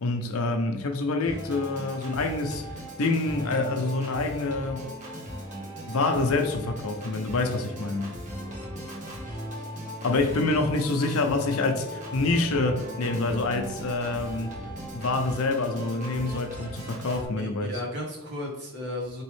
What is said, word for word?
Und, ähm, ich habe so überlegt, äh, so 'n eigenes Ding, äh, also so 'ne eigene Ware selbst zu verkaufen, wenn du weißt, was ich meine. Aber ich bin mir noch nicht so sicher, was ich als Nische nehmen soll, also als, ähm, Ware selber so nehmen sollte, um zu verkaufen, wenn du weißt. Ja, ganz kurz, äh, so